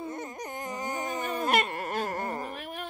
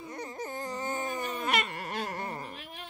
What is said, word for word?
(no speech)